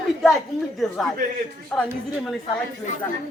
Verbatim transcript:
আমি যাই তুমি যাই আর নিজেরে মানে চালাই চলে যান